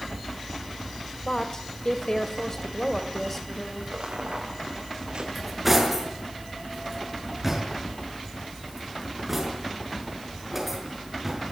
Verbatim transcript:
But if they are forced to blow up this, then